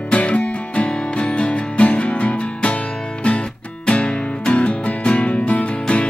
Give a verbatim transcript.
(no speech)